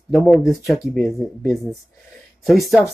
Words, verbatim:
No more of this Chucky business. So he stuffs